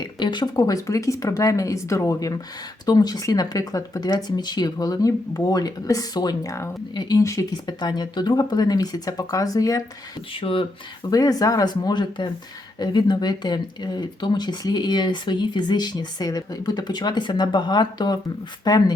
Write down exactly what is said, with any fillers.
Якщо в когось були якісь проблеми із здоров'ям, в тому числі, наприклад, по дев'ятці мечів, головні болі, безсоння, інші якісь питання, то друга половина місяця показує, що ви зараз можете відновити в тому числі і свої фізичні сили, будете почуватися набагато впевненіше.